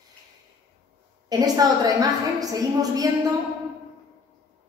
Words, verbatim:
En esta otra imagen seguimos viendo